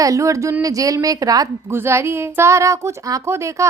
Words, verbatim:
अल्लू अर्जुन ने जेल में एक रात गुजारी है। सारा कुछ आंखों देखा